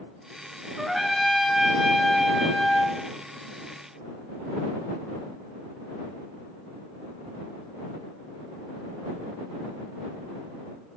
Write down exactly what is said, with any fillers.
(no speech)